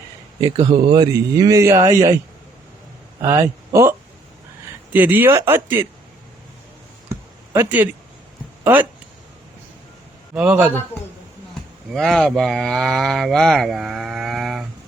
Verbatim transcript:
ਇੱਕ ਹੋਰ ਹੀ ਮੇਰੀ ਆਈ ਆਈ ਆਈ ਓ ਤੇਰੀ ਓ ਤੇਰੀ ਓ ਤੇਰੀ ਓ ਮਾਮਾ ਕਾ ਵਾਹ ਵਾਹ ਵਾਹ ਵਾਹ